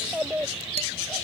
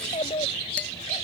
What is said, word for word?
Aduh.